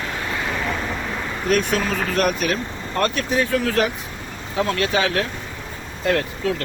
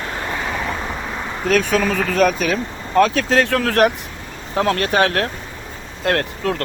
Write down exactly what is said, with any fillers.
Direksiyonumuzu düzeltelim. Akif direksiyonu düzelt. Tamam yeterli. Evet durduk.